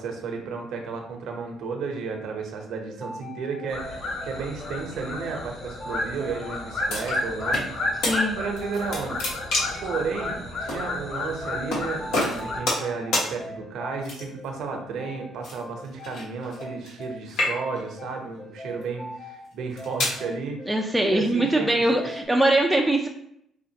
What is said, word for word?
acesso ali pra não ter aquela contramão toda de atravessar a cidade de Santos inteira, que é, que é bem extensa ali, né? A parte da ciclovia, eu ia de bicicleta ou lá. Sim. Maravilha não. Porém, tinha um lance ali, né? Quem foi ali perto do cais, e sempre passava trem, passava bastante caminhão, aquele cheiro de soja, sabe? Um cheiro bem, bem forte ali. Eu sei, assim, muito bem. Eu, eu morei um tempo em